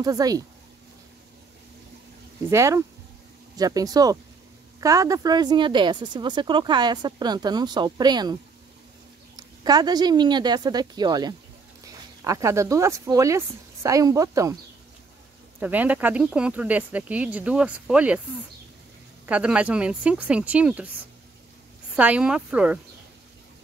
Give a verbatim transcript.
contas aí. Fizeram? Já pensou? Cada florzinha dessa, se você colocar essa planta num sol pleno, cada geminha dessa daqui, olha, a cada duas folhas sai um botão. Tá vendo? A cada encontro desse daqui, de duas folhas, cada mais ou menos cinco centímetros, sai uma flor.